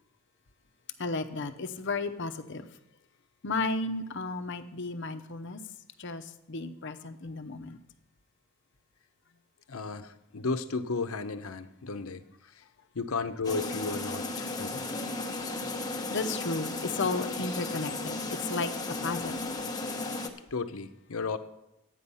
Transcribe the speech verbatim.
I like that. It's very positive. Mine uh, might be mindfulness, just being present in the moment. Uh, those two go hand in hand, don't they? You can't grow if you are not present. That's true. It's all interconnected. It's like a puzzle. Totally. You're all